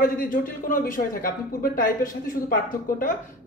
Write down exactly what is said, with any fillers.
যদি জটিল কোনো বিষয় থাকে আপনি পূর্বের টাইপের সাথে শুধু পার্থক্যটা